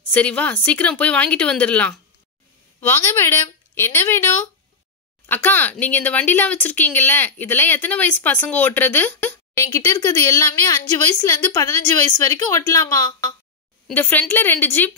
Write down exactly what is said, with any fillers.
சரி வா, சீக்கிரம் போய் வாங்கிட்டு வந்துடலாம். வாங்க மேடம், என்ன வேணும்? அக்கா, நீங்க இந்த வண்டிலாம் வச்சிருக்கீங்கல்ல, இதெல்லாம் எத்தனை வயசு பசங்க ஓட்டுறது? என்கிட்ட இருக்கிறது எல்லாமே அஞ்சு வயசுல இருந்து பதினஞ்சு வயசு வரைக்கும் ஓட்டலாமா. இந்த ஃப்ரண்ட்ல ரெண்டு ஜீப்